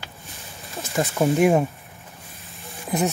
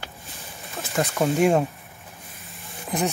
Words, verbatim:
Está escondido. Ese es